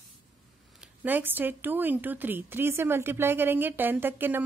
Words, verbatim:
next है two into three, three से multiply करेंगे टेन तक के नंबर